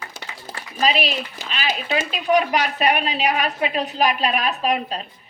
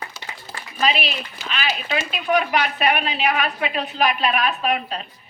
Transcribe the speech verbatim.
మరి twenty four bar seven అనే హాస్పిటల్స్లో అట్లా రాస్తూ ఉంటారు.